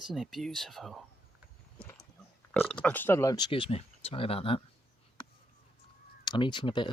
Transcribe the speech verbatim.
Isn't it beautiful? I just had a load, excuse me, sorry about that. I'm eating a bit of